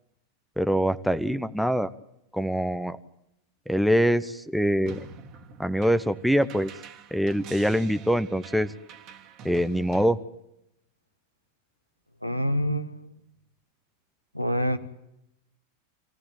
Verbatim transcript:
pero hasta ahí, más nada. Como él es eh, amigo de Sofía, pues él, ella lo invitó, entonces eh, ni modo. Mm, bueno.